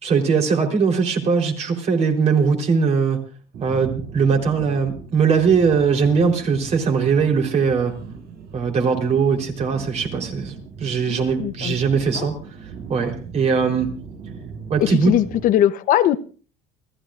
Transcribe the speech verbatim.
Ça a été assez rapide, en fait, je sais pas, j'ai toujours fait les mêmes routines euh, euh, le matin. Là. Me laver, euh, j'aime bien parce que tu sais, ça me réveille le fait euh, euh, d'avoir de l'eau, et cetera. Ça, je sais pas, c'est- j'ai, j'en ai, j'ai D'accord. jamais fait ça. Ouais. Et euh, ouais, Et petit tu bout. utilises plutôt de l'eau froide ou